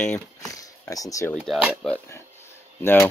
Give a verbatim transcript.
I sincerely doubt it, but no.